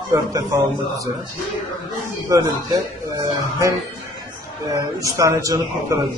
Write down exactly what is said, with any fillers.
dört defa olmak üzere. Böylelikle e, hem e, üç tane canı kurtarabildik.